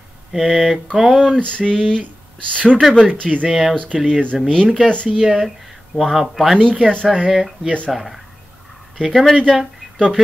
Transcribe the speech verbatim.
ए, कौन सी सूटेबल चीज़ें हैं उसके लिए, ज़मीन कैसी है, वहाँ पानी कैसा है, ये सारा। ठीक है मेरी जान। तो फिर